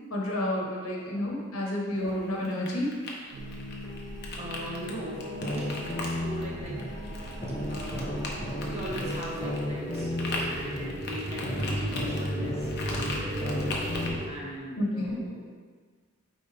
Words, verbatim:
or uh, like you know as if you have energy. Uh, no, like like uh, we always have confidence and we can always do this and Okay.